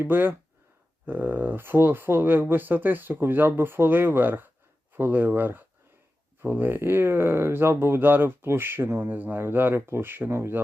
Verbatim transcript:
би фол, фол, якби статистику, взяв би фоли вверх, фоли вверх, фоли, і взяв би ударив площину, не знаю, ударив площину, взяв.